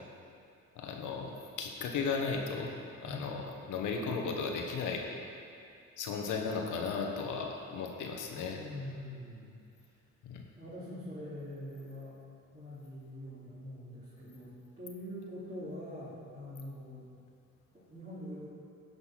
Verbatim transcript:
あのきっかけがないとあののめり込むことができない存在なのかなとは思っていますね。私もそれは同じように思うんですけど、ということはあの日本に